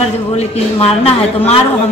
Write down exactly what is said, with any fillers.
बोले कि मारना है तो मारो।